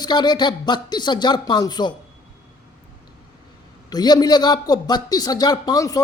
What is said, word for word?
इसका रेट है बत्तीस हजार पाँच सौ। तो ये मिलेगा आपको बत्तीस हजार पाँच सौ